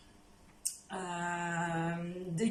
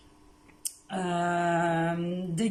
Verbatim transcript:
Euh, des